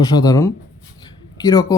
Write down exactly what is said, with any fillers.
অসাধারণ। কীরকম